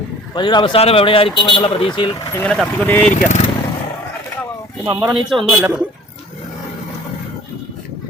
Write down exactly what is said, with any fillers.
വഴിയുടെ അവസാനം എവിടെയായിരിക്കും എന്നുള്ള പ്രതീക്ഷയിൽ ഇങ്ങനെ തപ്പിക്കൊണ്ടേയിരിക്കാം. ഈ മമ്മറ നീച്ച ഒന്നുമല്ല.